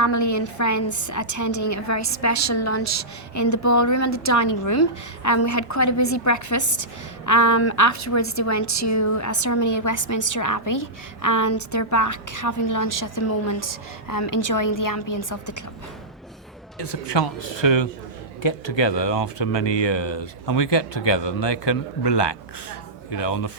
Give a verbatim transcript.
Family and friends attending a very special lunch in the ballroom and the dining room. Um, we had quite a busy breakfast. Um, afterwards they went to a ceremony at Westminster Abbey and they're back having lunch at the moment, um, enjoying the ambience of the club. It's a chance to get together after many years, and we get together and they can relax, you know, on the